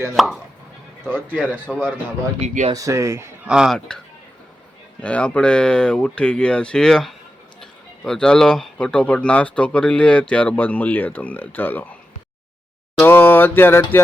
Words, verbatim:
તો અત્યારે સવારના વાગી ગયા છે આઠ ને આપણે ઉઠી ગયા છીએ. તો ચાલો ફટોફટ નાસ્તો કરી લઈએ, ત્યારબાદ મળીએ તમને. ચાલો તો અત્યારે અત્યારે